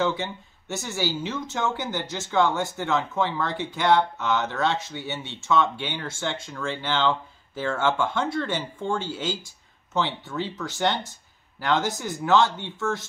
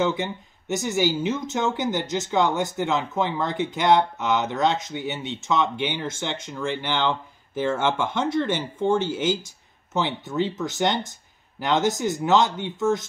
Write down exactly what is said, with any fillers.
token. This is a new token that just got listed on CoinMarketCap. Uh, they're actually in the top gainer section right now. They're up one hundred forty-eight point three percent. Now, this is not the first